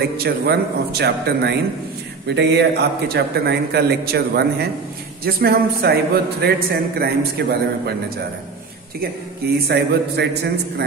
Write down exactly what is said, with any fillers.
Lecture one of chapter nine. बेटा ये आपके चैप्टर नाइन का लेक्चर वन है जिसमें हम साइबर थ्रेट्स एंड क्राइम्स के बारे में पढ़ने जा रहे हैं। ठीक है कि साइबर थ्रेट्स एंड